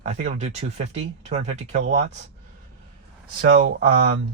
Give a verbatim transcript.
I think it'll do two fifty, two hundred fifty kilowatts. So um,